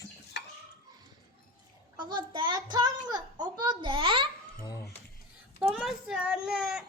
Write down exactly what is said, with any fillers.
아빠 내 탕 아빠 내? 어. 엄마 쓰네.